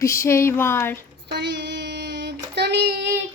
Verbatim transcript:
bir şey var. Sonic, Sonic.